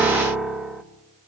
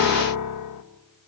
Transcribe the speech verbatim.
(no speech)